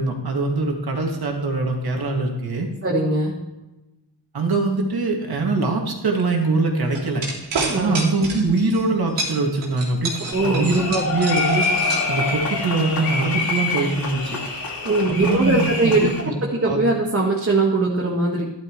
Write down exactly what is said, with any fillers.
இருந்தோம். அது வந்து ஒரு கடல் சார்ந்த ஒரு இடம் கேரளால இருக்கு. சரிங்க. அங்க வந்துட்டு ஏன்னா லாப்ஸ்டர்லாம் எங்க ஊர்ல கெடைக்கல. ஆனா அங்க வந்து உயிரோட லாப்ஸ்டர் வச்சிருந்தாங்க. அப்படியே ஓ! உயிரோட அப்படியே வந்து அந்த கொக்குக்குள்ள வந்து நடந்துட்டுலாம் போயிட்டு இருந்துச்சு. ஓ! அப்ப உயிரோட இருக்கிறத எடுத்து இப்போதைக்கு அப்பவே அத சமைச்செல்லாம் குடுக்குற மாதிரி.